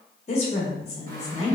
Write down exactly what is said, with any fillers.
This room since nineteen